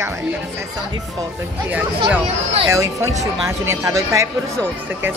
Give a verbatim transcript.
Galera, sessão de foto aqui, aqui ó, é o infantil, mas Julinha tá doida pra ir pros outros. Você quer